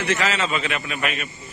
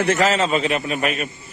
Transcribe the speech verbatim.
दिखाए ना बकरे अपने भाई के।